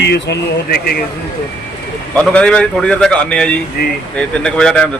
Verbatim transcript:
ਇਹ ਸਾਨੂੰ ਉਹ ਦੇ ਕੇ ਗਏ ਸੀ ਤੋਂ ਸਾਨੂੰ ਕਹਿੰਦੇ ਵੀ ਅਸੀਂ ਥੋੜੀ ਦੇਰ ਤੱਕ ਆਨੇ ਆ ਜੀ ਤੇ ਤਿੰਨ ਵਜੇ ਦਾ ਟਾਈਮ